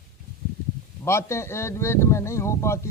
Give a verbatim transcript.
बातें एक वेद में नहीं हो पाती।